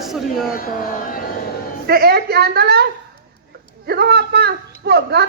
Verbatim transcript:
ਸ੍ਰੀ ਅਕਾਲ। ਤੇ ਇਹ ਕਹਿੰਦਾ ਜਦੋਂ ਆਪਾਂ ਭੋਗਾ